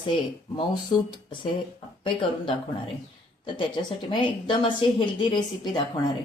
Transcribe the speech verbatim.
असे मौसूत असे अप्पे करून दाखवणार आहे. तर त्याच्यासाठी मी एकदम अशी हेल्दी रेसिपी दाखवणार आहे.